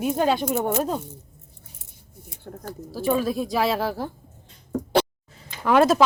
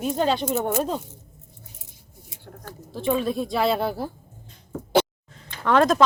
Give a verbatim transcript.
বীজটা একশো কিলো পড়বে তো তো চলো দেখি যাই একা একা আমারও তো